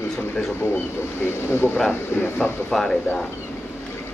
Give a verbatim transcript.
Mi sono reso conto che Ugo Pratti mi ha fatto fare da